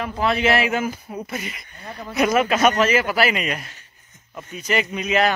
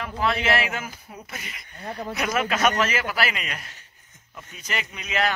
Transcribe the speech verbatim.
हम पहुंच गए एकदम ऊपर, मतलब कहाँ पहुंच गए पता ही नहीं है। अब पीछे एक मिल गया